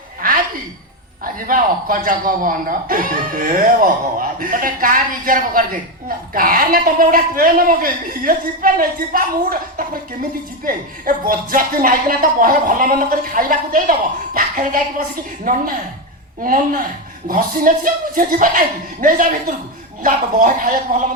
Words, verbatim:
ଆଜି ଆଜି ବା ଅକଚକ ବନ୍ଦ। ଗୋଟେ କାର୍ ରିଜର୍ଭ କରିଦେ। କାର୍ ନା ତମେ ଗୋଟେ ଟ୍ରେନ୍ ମଗେଇବି। ଇଏ ଯିବେ ନାଇଁ ଯିବା ମୁଡ୍। ତାପରେ କେମିତି ଯିବେ? ଏ ବଜାତି ନାଇକିନା ତ ବହେ ଭଲ ମନ୍ଦ କରି ଖାଇବାକୁ ଦେଇଦବ। ପାଖରେ ଯାଇକି ବସିକି ନନା ନନା ଘଷି ନେଇଛି ସେ ଯିବେ କାହିଁକି? ନେଇଯା ଭିତରକୁ ଯା ବହେ ଖାଇବାକୁ ଭଲ